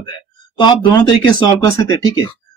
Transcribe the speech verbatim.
तो आप दोनों तरीके से सॉल्व कर सकते हैं, ठीक है।